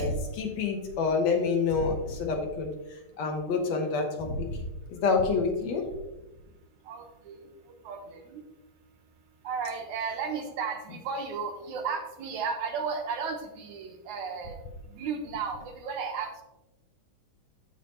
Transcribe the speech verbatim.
skip it or let me know so that we could um, go to another topic. Is that okay with you? Okay, no problem. All right, uh, let me start before you you ask me. I, I don't want I don't want to be uh, glued now. Maybe when I ask